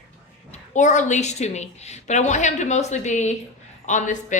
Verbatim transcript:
or a leash to me. But I want him to mostly be on this bed.